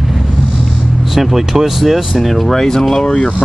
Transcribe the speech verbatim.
Simply twist this and it'll raise and lower your